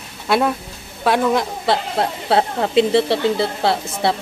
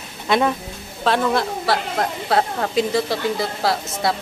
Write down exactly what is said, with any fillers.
Ano? Paano nga? Pa, pa, pa, pa, pindot, pa, pindot, pa, stop.